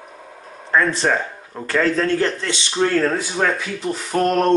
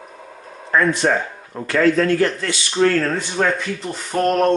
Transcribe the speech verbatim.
enter. Okay, then you get this screen, and this is where people fall over.